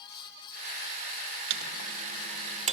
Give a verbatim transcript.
(no speech)